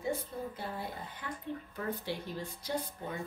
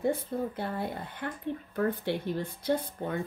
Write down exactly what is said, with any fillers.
this little guy a happy birthday. He was just born